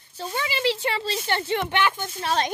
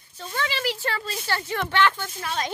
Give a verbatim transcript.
So we're going to be trampoline stunts, doing backflips and all that.